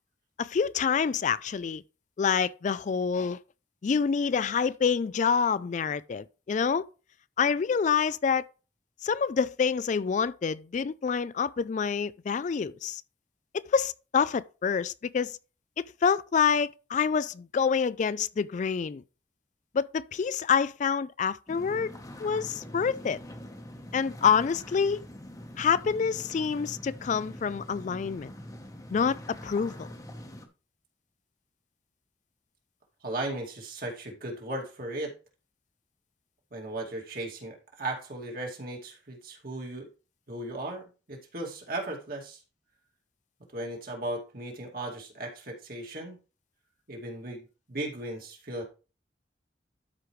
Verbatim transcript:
A few times, actually, like the whole you need a high paying job narrative, you know? I realized that some of the things I wanted didn't line up with my values. It was tough at first because it felt like I was going against the grain. But the peace I found afterward was worth it. And honestly, happiness seems to come from alignment, not approval. Alignment is such a good word for it. When what you're chasing actually resonates with who you who you are, it feels effortless. But when it's about meeting others' expectation, even big, big wins feel